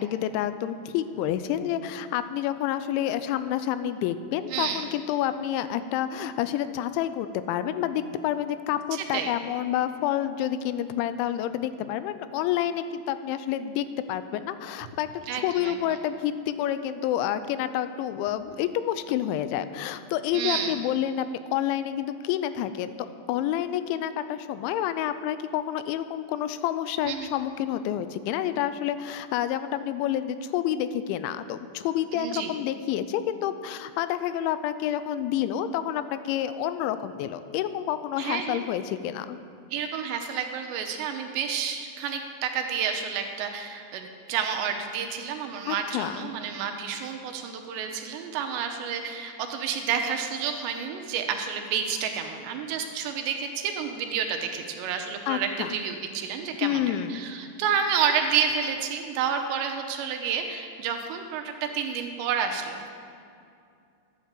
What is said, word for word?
কিন্তু এটা একদম ঠিক বলেছেন যে আপনি যখন আসলে সামনাসামনি দেখবেন হুম, তখন কিন্তু আপনি একটা আ সেটা যাচাই করতে পারবেন বা দেখতে পারবেন যে কাপড়টা সেটাই। কেমন বা ফল যদি কিনতে পারেন তাহলে ওটা দেখতে পারবেন। অনলাইনে কিন্তু আপনি আসলে দেখতে পারবেন না বা একটা একদম, ছবির উপর একদম। একটা ভিত্তি করে কিন্তু আ কেনাটা একটু আ একটু মুশকিল হয়ে যায়। তো এই যে হুম। আপনি বললেন আপনি অনলাইনে কিন্তু কিনে থাকেন। তো অনলাইনে কেনাকাটার সময় মানে আপনার কি কখনো এরকম কোনো সমস্যার সম্মুখীন হতে হয়েছে কিনা? যেটা আসলে আ যেমনটা আপনি বললেন যে ছবি দেখে কেনা। তো ছবিতে উম জি। একরকম দেখিয়েছে কিন্তু আ দেখা গেল আপনাকে যখন দিল তখন আপনাকে অন্যরকম দিল। এরকম কখনো হ্যাঁ, হ্যাসেল হ্যাঁ। হয়েছে কিনা? এরকম হ্যাসেল একবার হয়েছে। আমি বেশ খানিক টাকা দিয়ে আসলে একটা আ জামা অর্ডার দিয়েছিলাম আমার মার আচ্ছা। জন্য। মানে মা ভীষণ পছন্দ করেছিলেন। তো আমার আসলে অত বেশি দেখার সুযোগ হয়নি যে আসলে পেজটা কেমন। আমি জাস্ট ছবি দেখেছি এবং ভিডিওটা দেখেছি। ওরা আসলে প্রোডাক্টের আচ্ছা। রিভিউ দিচ্ছিলেন যে কেমন, হুম। কেমন। তো আমি অর্ডার দিয়ে ফেলেছি। দেওয়ার পরে হচ্ছে হলো গিয়ে যখন প্রোডাক্টটা তিন দিন পর আসলো